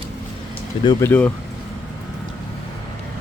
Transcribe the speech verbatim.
ไปดูไปดู